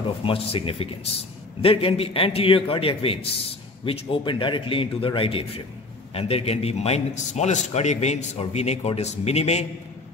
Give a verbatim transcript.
of much significance. There can be anterior cardiac veins which open directly into the right atrium, and there can be smallest cardiac veins or vena cordis minime